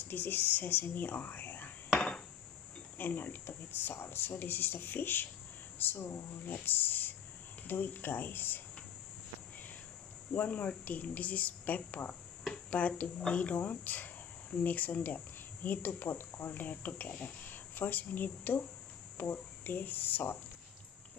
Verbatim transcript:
This is sesame oil and a little bit salt. So this is the fish. So let's do it, guys. One more thing, this is pepper, but we don't mix on that. We need to put all that together. First, we need to put this salt.